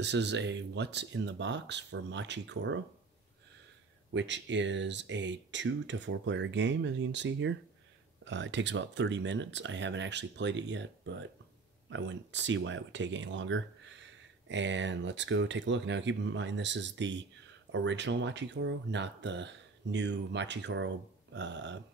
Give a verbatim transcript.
This is a what's in the box for Machi Koro, which is a two to four player game, as you can see here. Uh, it takes about thirty minutes. I haven't actually played it yet, but I wouldn't see why it would take any longer. And let's go take a look. Now keep in mind this is the original Machi Koro, not the new Machi Koro uh,